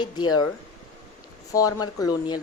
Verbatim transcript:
their former colonial